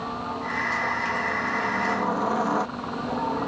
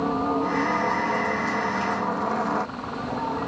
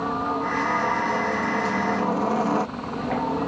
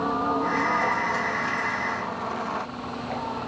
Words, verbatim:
(no speech)